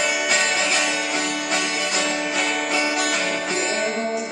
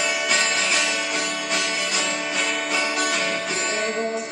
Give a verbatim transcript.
(no speech)